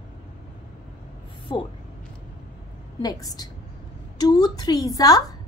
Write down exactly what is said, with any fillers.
four. Next, two threes are